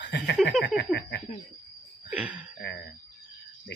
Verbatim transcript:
เออ